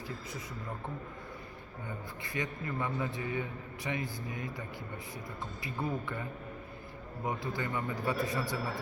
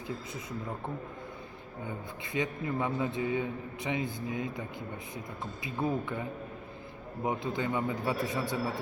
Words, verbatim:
W przyszłym roku, w kwietniu, mam nadzieję, część z niej, taki właściwie taką pigułkę, bo tutaj mamy dwa tysiące metrów